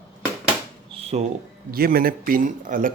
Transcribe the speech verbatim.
सो so, ये मैंने pin अलग